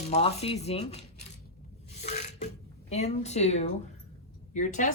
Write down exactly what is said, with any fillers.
Mossy Zinc into your test